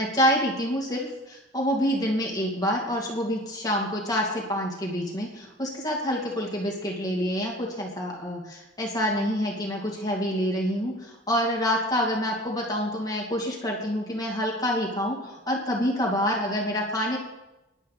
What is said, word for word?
चाय पीती हूँ सिर्फ़ और वो भी दिन में एक बार और श वो भी शाम को चार से पाँच के बीच में। उसके साथ हल्के-फुल्के बिस्किट ले लिए या कुछ ऐसा अ, ऐसा नहीं है कि मैं कुछ हेवी ले रही हूँ। और रात का अगर मैं आपको बताऊँ तो मैं कोशिश करती हूँ कि मैं हल्का ही खाऊँ और कभी-कभार अगर मेरा खाने